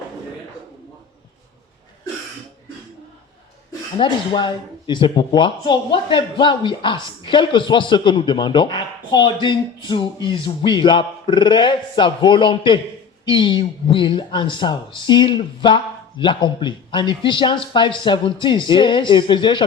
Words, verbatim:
And that is why, et c'est pourquoi, so whatever we ask, quel que soit ce que nous demandons, according to his will, d'après sa volonté, he will answer us. Il va l'accomplir. And Ephesians five seventeen says, et Ephésiens